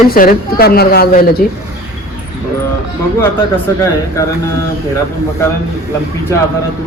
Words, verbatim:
शर्यत करणार का आज बैलाची? बघू आता कसं काय, कारण फेरा पण कारण लंपीच्या आधारातून